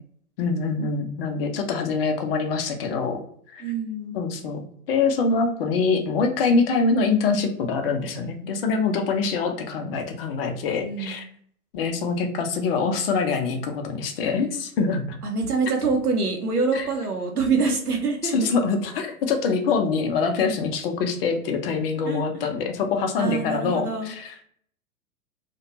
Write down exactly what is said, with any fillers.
うんうんうん。なんで、ちょっと初め困りましたけど、うん。そうそう。で、その後に、もう一回にかいめのインターンシップがあるんですよね。で、それもどこにしようって考えて考えて、うん。で、その結果、次はオーストラリアに行くことにして、あ、めちゃめちゃ遠くに、もうヨーロッパを飛び出して そうそう、ちょっと日本に、まあ、夏休み帰国してっていうタイミングもあったんで、そこ挟んでなるからの、ほど。